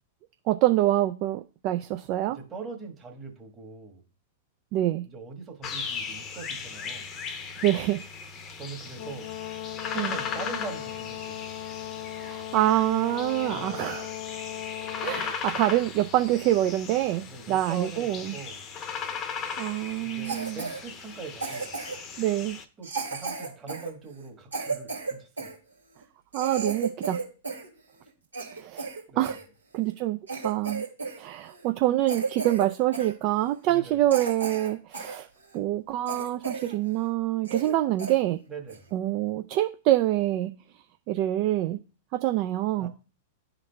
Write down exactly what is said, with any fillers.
어떤 노하우그가 이제 있었어요? 떨어진 자리를 보고 네. 이제 어디서 던지는지 이제 유추할 수 있잖아요. 네. 저는 그래서 음. 항상 다른 자리를 던졌어요. 아. 아. 아 다른 옆반 교실 뭐 이런 데? 네. 나 옆반에 아니고. 가서 이제 아. 맨 끝창가에 가서 네. 또 그 상태에서 다른 반 쪽으로 각도를 던졌어요. 아 너무 웃기다. 아 네. 근데 좀 아 어 저는 지금 말씀하시니까 학창 네네. 시절에 뭐가 사실 있나 이렇게 생각난 게 네네. 어 체육 대회를 하잖아요. 아